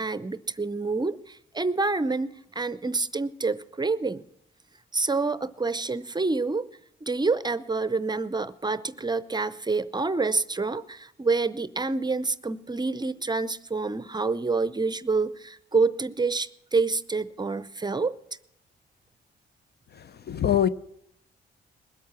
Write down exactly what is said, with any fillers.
between mood, environment, and instinctive craving. So, a question for you. Do you ever remember a particular cafe or restaurant where the ambience completely transformed how your usual go to dish tasted or felt? Oh,